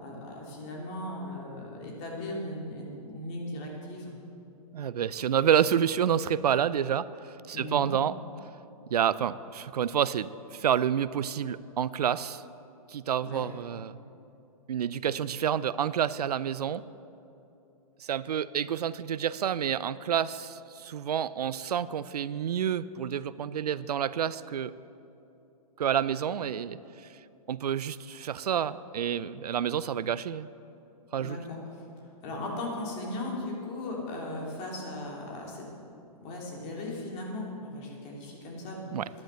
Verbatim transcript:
Heu, finalement, heu, établir une une une ligne directive. Ah beh, si on avait la solution, on n'en serait pas là déjà. Mmh. Cependant, il y a enfin, encore une fois, c'est faire le mieux possible en classe, quitte à avoir, Ouais. heu, une éducation différente de en classe et à la maison. C'est un peu égocentrique de dire ça, mais en classe, souvent, on sent qu'on fait mieux pour le développement de l'élève dans la classe que qu'à la maison et on peut juste faire ça et à la maison, ça va gâcher, hein. Rajoute D'accord. Alors en tant qu'enseignant, du coup, heu, face à à cette ouais, ces dérives finalement, enfin je les qualifie comme ça. Ouais.